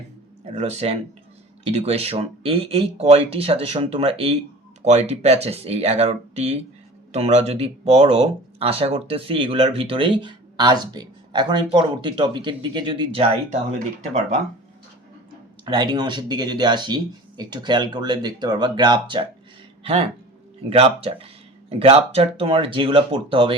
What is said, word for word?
এটা হলো Saint education. এই এই কয়টি সাজেশন তোমরা এই কয়টি প্যাচেস এই এগারোটি তোমরা যদি পড়ো আশা করতেছি এগুলোর ভিতরেই আসবে। এখন এই পরবর্তী টপিকের দিকে যদি যাই তাহলে দেখতে পারবা, রাইটিং অংশের দিকে যদি আসি একটু খেয়াল করলে দেখতে পারবা গ্রাফ চার্ট। হ্যাঁ, গ্রাফ চার্ট গ্রাফ চার্ট তোমার যেগুলো পড়তে হবে